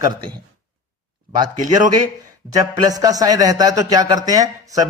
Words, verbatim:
करते हैं। बात क्लियर हो गई? जब प्लस का साइन रहता है तो क्या करते हैं? सब